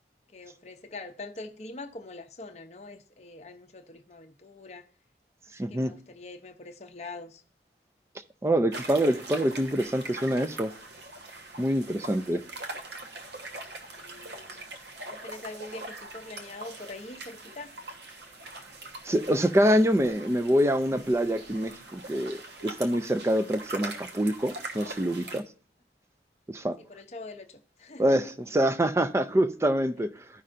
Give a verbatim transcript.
que ofrece, claro, tanto el clima como la zona, ¿no? Es, eh, hay mucho turismo aventura, así que me Ujú. gustaría irme por esos lados. Órale, qué padre, qué padre, qué interesante suena eso. Muy interesante. ¿Vos tenés algún viajecito planeado por ahí cerquita? Sí, o sea, cada año me, me voy a una playa aquí en México que está muy cerca de otra que se llama Acapulco. No sé si lo ubicas. Es fa- Sí, por el Chavo del Ocho. Pues, o sea, justamente.